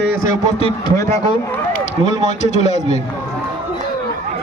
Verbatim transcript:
এসে উপস্থিত হয়ে থাকুন, মূল মঞ্চে চলে আসবে।